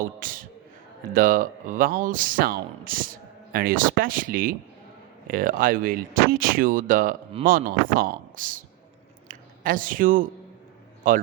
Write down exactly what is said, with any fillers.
out the vowel sounds, and especially uh, I will teach you the monophthongs. As you